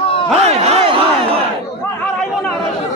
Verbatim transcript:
হায় হায় হায় হায়